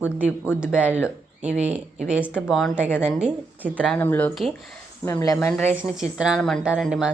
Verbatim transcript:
ఉద్ది ఉద్ది బ్యాళ్ళు ఇవి ఇవి వేస్తే బాగుంటాయి కదండి చిత్రాన్నంలోకి. మేము లెమన్ రైస్ని చిత్రాన్నం అంటారండి మా